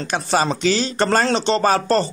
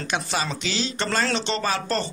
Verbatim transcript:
កាត់សាមគ្គីកម្លាំងនគរបាលប៉ុស្តិ៍